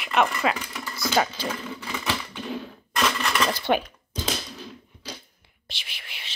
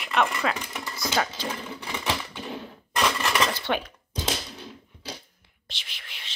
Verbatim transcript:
Oh crap, stuck to it. Let's play.